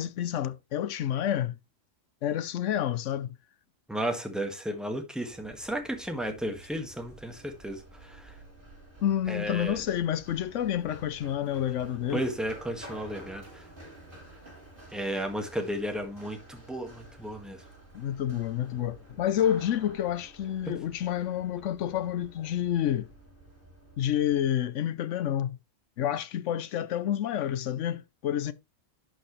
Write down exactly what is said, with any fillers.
você pensava, é o Tim Maia? Era surreal, sabe? Nossa, deve ser maluquice, né? Será que o Tim Maia teve filhos? Eu não tenho certeza. Hum, também não É, sei, mas podia ter alguém pra continuar, né, o legado dele. Pois é, continuar o legado. É, a música dele era muito boa, muito boa mesmo. Muito boa, muito boa. Mas eu digo que eu acho que o Tim Maia não é o meu cantor favorito de, de M P B, não. Eu acho que pode ter até alguns maiores, sabia? Por exemplo,